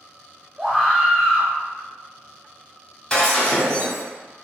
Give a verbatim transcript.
(no speech)